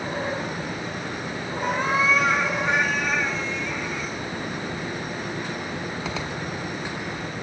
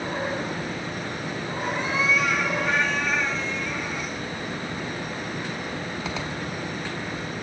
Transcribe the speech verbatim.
(no speech)